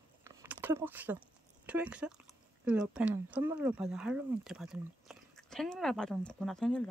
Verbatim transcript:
툴박스, 트윅스? 그 옆에는 선물로 받은 할로윈 때 받은 생일날 받은 거구나. 생일날